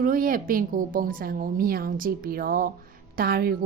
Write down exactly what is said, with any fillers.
တို့ရဲ့ပင်ကိုယ်ပုံစံကိုမြင်အောင်ကြည့်ပြီးတော့ဒါတွေကို